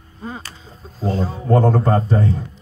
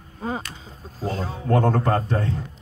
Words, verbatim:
What, a, what on a bad day.